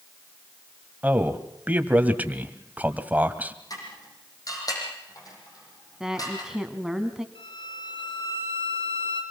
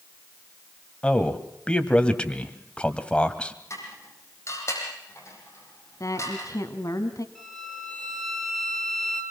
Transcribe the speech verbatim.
"Oh, be a brother to me," called the fox. That you can't learn things?